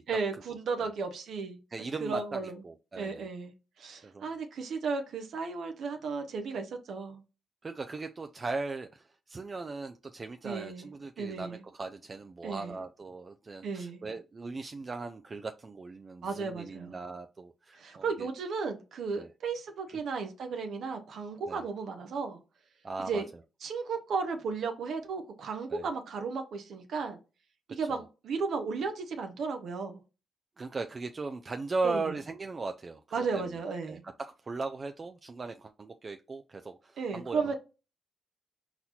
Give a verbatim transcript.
딱 예. 그 부 예. 군더더기 없이 예 딱 이름만 그런 딱 걸로. 있고. 예예. 예예. 아 그래서 근데 그 시절 그 싸이월드 하던 재미가 있었죠. 그러니까 그게 또 잘 쓰면은 또 재밌잖아요. 예. 친구들끼리 남의 네네. 거 가지고 쟤는 뭐 예. 하나 또 이제 예. 왜 의미심장한 글 같은 거 올리면 맞아요, 무슨 일이 맞아요. 있나 또 어 그리고 이게 요즘은 그 네. 페이스북이나 인스타그램이나 광고가 네. 너무 많아서 아 이제 맞아요. 친구 거를 보려고 해도 그 광고가 네. 막 가로막고 있으니까 이게 막 그쵸. 위로 막 올려지지가 않더라고요. 그러니까 그게 좀 단절이 예. 생기는 것 같아요, 그것 맞아요, 때문에. 맞아요. 예 예. 그러니까 딱 보려고 해도 중간에 광고 껴있고 계속 예. 광고 그러면 영상